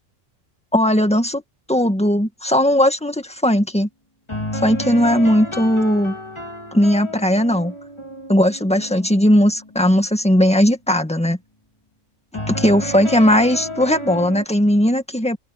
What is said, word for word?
Olha, eu danço tudo. Só não gosto muito de funk. Funk não é muito minha praia, não. Eu gosto bastante de música, a música assim, bem agitada, né? Porque o funk é mais do rebola, né? Tem menina que rebola